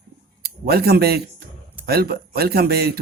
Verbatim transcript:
Welcome back. Wel- Welcome back